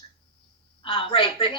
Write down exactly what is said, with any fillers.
Um, right, but